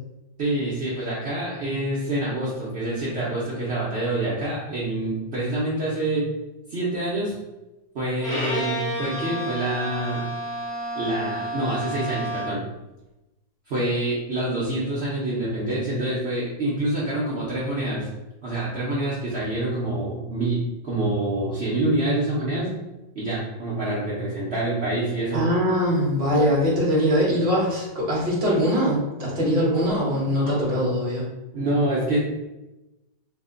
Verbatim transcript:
Sí, sí, pues acá es en agosto, que es el siete de agosto, que es la batalla de Boyacá. En, precisamente hace siete años fue, ¿fue qué? Fue la, la, no, hace seis años, perdón. Fue los doscientos años de independencia, entonces fue, incluso sacaron como tres monedas, o sea, tres monedas que salieron como, mi, como cien mil unidades de esas monedas, y ya, como para representar el país y eso. Ah, vaya, qué entretenido, ¿eh? ¿Y tú has, has visto alguna? ¿Has tenido alguna o no te ha tocado todavía? No, es que